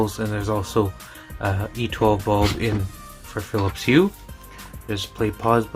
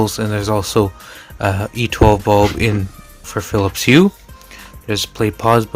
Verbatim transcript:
and there's also uh, E twelve bulb in for Philips Hue. Just play pause button.